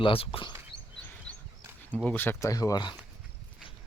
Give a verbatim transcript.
अजून बघू शकता हिवाळा